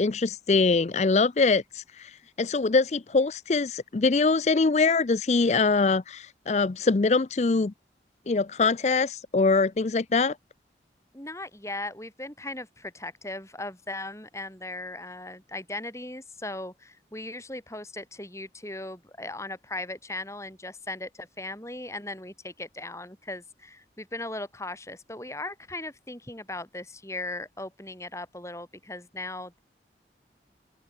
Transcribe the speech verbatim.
Interesting. I love it. And so does he post his videos anywhere? Or does he uh uh submit them to, you know, contests or things like that? Not yet. We've been kind of protective of them and their uh, identities. So we usually post it to YouTube uh, on a private channel and just send it to family, and then we take it down because we've been a little cautious. But we are kind of thinking about this year opening it up a little because now